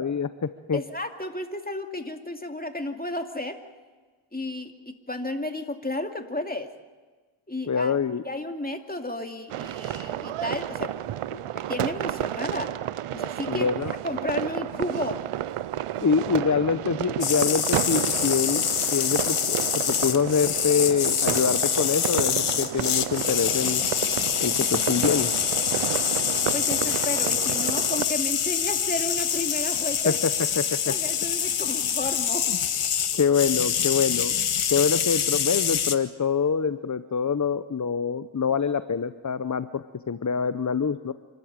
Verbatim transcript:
Exacto, pero es que es algo que yo estoy segura que no puedo hacer. Y, y cuando él me dijo, claro que puedes. Y, claro, hay, y... y hay un método y, y, y tal, o sea, tiene emocionada. O sea, sí quiero comprarme un cubo. Y, y realmente sí, y realmente sí, si él, si él se, se propuso hacerte, ayudarte con eso, es que tiene mucho interés en, en que te estén bien. Pues eso espero, y si no, con que me enseñe a hacer una primera vuelta, con eso me conformo. Qué bueno, qué bueno. Qué bueno que dentro, ves, dentro de todo, dentro de todo no, no, no vale la pena estar mal porque siempre va a haber una luz, ¿no?